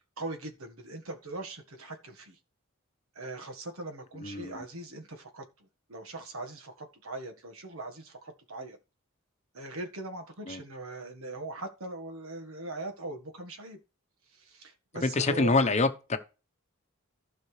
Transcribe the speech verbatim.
قوي جدًا ب أنت ما بتقدرش تتحكم فيه، آآ خاصةً لمّا يكون شيء إمم. عزيز أنت فقدته، لو شخص عزيز فقدته تعيّط، لو شغل عزيز فقدته تعيّط، آآ غير كده ما أعتقدش إمم. إن إن هو حتى لو ال ال العياط أو البكا مش عيب. طَب أنت بس شايف إن هو هو العياط